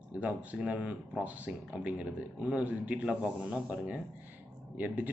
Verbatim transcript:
இதுதான் signal processing அப்படிங்கிறது. இன்னும் டீட்டெயிலாக பார்க்கணுன்னா பாருங்கள். A digital